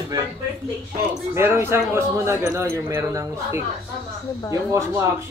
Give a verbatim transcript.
Merong isang Osmo na gano'n, yung meron ng stick. Yung Osmo action.